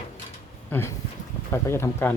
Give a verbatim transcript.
เราก็จะทำการ